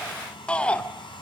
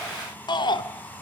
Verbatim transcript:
(no speech)